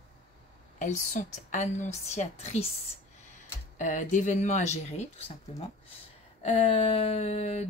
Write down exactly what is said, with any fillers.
elles sont annonciatrices euh, d'événements à gérer, tout simplement. Euh,